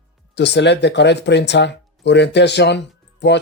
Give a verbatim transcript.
to select the correct printer, orientation, port